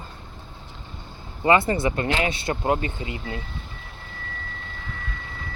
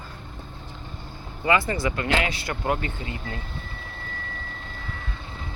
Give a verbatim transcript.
Власник запевняє, що пробіг рідний.